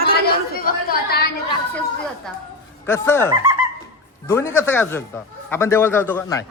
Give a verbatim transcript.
कसं दोन्ही कसं काय असू शकतं? आपण देवाला चालतो का? नाही.